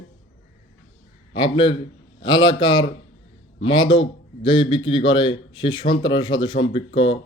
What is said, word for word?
আপনার এলাকার মাদক যে বিক্রি করে সেই সন্ত্রাসের সাথে সম্পৃক্ত